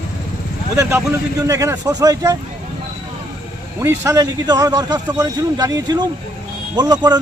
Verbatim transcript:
ওদের গাফিলতির জন্য এখানে শোষ হয়েছে। উনিশ সালে লিখিতভাবে দরখাস্ত করেছিলাম, জানিয়েছিলাম, বললো করে